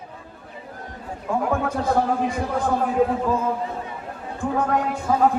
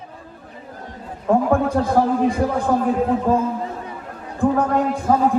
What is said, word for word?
company চার সমিতি সেবা সমিতি ফুটবল টুর্নামেন্ট সমিতি